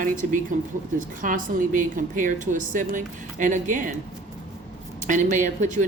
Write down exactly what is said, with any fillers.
to be compl- to constantly being compared to a sibling. And again, and it may have put you in